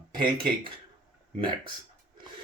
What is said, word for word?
pancake mix.